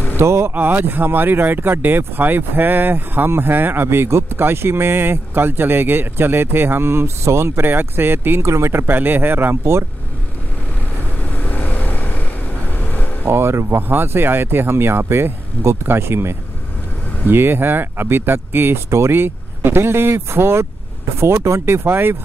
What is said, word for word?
तो आज हमारी राइड का डे फाइव है। हम हैं अभी गुप्त काशी में। कल चले गए चले थे हम सोनप्रयाग से तीन किलोमीटर पहले है रामपुर, और वहाँ से आए थे हम यहाँ पे गुप्त काशी में। ये है अभी तक की story. Delhi fort four twenty five